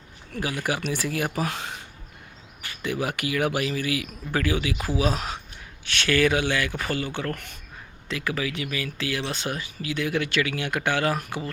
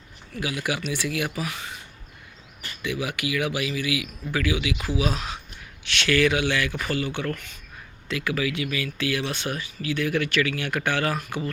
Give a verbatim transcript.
ਗੱਲ ਕਰਨੀ ਸੀਗੀ ਆਪਾਂ। ਤੇ ਬਾਕੀ ਜਿਹੜਾ ਬਾਈ ਮੇਰੀ ਵੀਡੀਓ ਦੇਖੂਗਾ ਸ਼ੇਅਰ ਲਾਇਕ ਫੋਲੋ ਕਰੋ। ਤੇ ਇੱਕ ਬਾਈ ਜੀ ਬੇਨਤੀ ਹੈ ਬਸ, ਜਿਹਦੇ ਘਰੇ ਚਿੜੀਆਂ ਕਟਾਰਾਂ ਕਬੂਤਰ